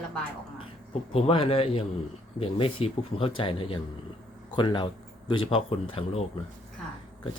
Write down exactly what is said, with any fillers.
ระบายออกมาผมผมว่านะอย่างอย่างแม่ชีปุ๊บผมเข้าใจนะอย่างคนเราโดยเฉพาะคนทางโลกนะก็